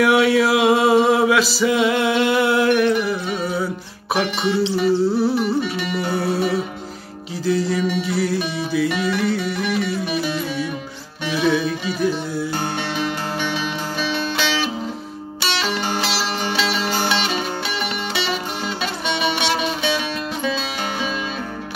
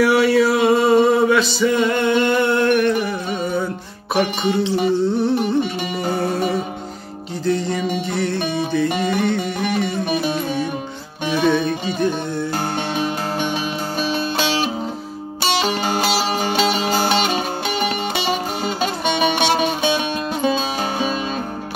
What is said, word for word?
dünyaya versen kalp kırılır mı? Gideyim gideyim nereye gideyim?